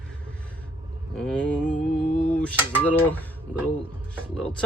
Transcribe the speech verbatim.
Oh, she's a little, little, little tough.